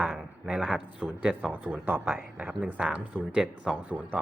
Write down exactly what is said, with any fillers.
ต่างในรหัสศูนย์เจ็ดสองศูนย์ต่อไปนะครับหนึ่งสามศูนย์เจ็ดสองศูนย์ต่อ